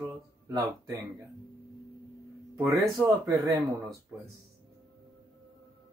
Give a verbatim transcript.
la obtengan. Por eso aferrémonos, pues,